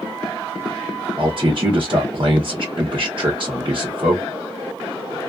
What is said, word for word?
I'll teach you to stop playing such impish tricks on decent folk.